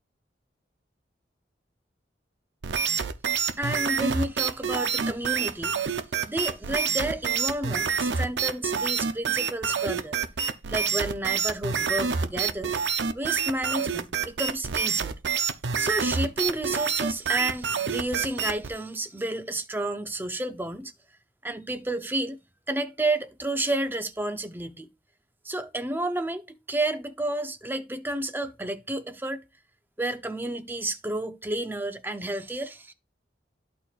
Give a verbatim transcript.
And when we talk about the community, they like their involvement strengthens these principles further. Like when neighborhoods work together, waste management becomes easier. So shaping resources and reusing items build strong social bonds, and people feel connected through shared responsibility. So environment care because like becomes a collective effort where communities grow cleaner and healthier.